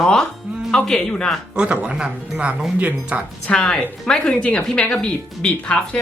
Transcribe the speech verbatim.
เนาะเอาเก๋อยู่นะเออแต่ว่านานนานต้องเย็นจัดใช่ไม่คือจริงๆอ่ะพี่แม็กก็บีบบีบพับใช่